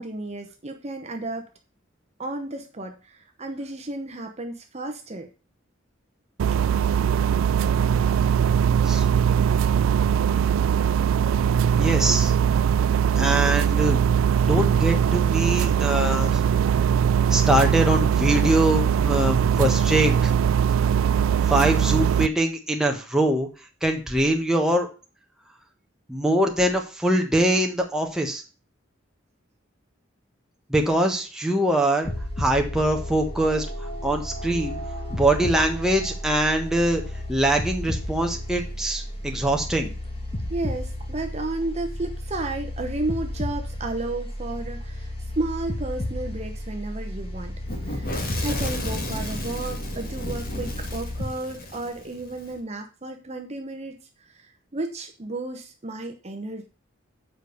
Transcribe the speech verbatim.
spontaneous, you can adapt on the spot, and decision happens faster. Yes, and uh, don't get to me uh, started on video uh, project. Five Zoom meeting in a row can drain your more than a full day in the office because you are hyper focused on screen body language and uh, lagging response. It's exhausting. Yes, but on the flip side, uh, remote jobs allow for uh, small personal breaks whenever you want. I can go for a walk, uh, do a quick workout, or even a nap for twenty minutes, which boosts my energy.